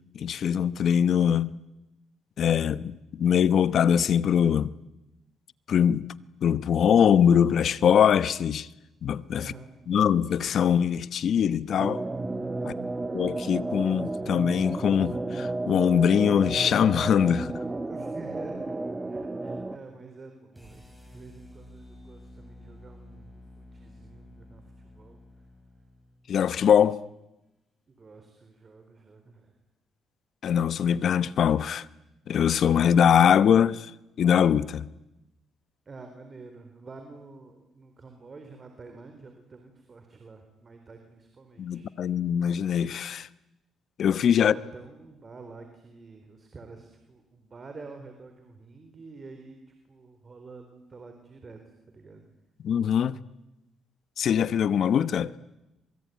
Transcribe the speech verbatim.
A gente fez um treino meio voltado assim pro, pro, pro, pro ombro, pras costas, ba- é, flexão, flexão invertida e tal. Tô aqui com também com o ombrinho chamando. É, mas é bom, velho. De vez em quando eu gosto também de jogar um futezinho, jogar futebol. Joga futebol? Gosto, jogo, jogo. É, não, eu sou meio perna de pau. Eu sou mais da água e da luta. Ah, maneiro. Lá no, no Camboja, na Tailândia, a luta é muito forte lá. Muay Thai principalmente. Ai, imaginei. Eu fiz já. Tem até um bar lá que os caras, tipo, o bar é ao redor de um ringue e aí, tipo, rola luta lá direto, tá ligado? Uhum. Você já fez alguma luta?